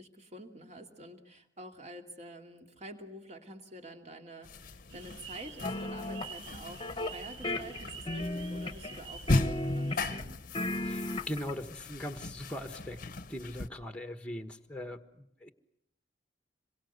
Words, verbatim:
dich gefunden hast. Und auch als, ähm, Freiberufler kannst du ja dann deine deine Zeit, also deine Arbeitszeiten auch freier gestalten. Ist das richtig oder bist du da auch gebunden? Genau, das ist ein ganz super Aspekt, den du da gerade erwähnst. Äh,